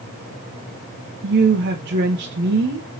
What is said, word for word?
You have drenched me